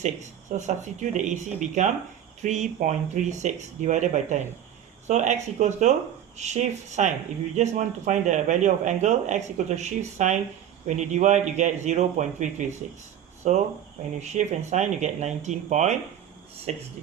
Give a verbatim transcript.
six. So substitute the A C become three point three six divided by ten. So x equals to shift sine. If you just want to find the value of angle, x equals to shift sine. When you divide, you get zero point three three six. So when you shift and sine, you get nineteen point six degrees.